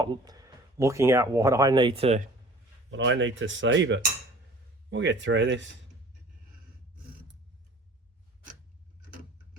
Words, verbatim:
I'm looking at what I need to what I need to see, but we'll get through this.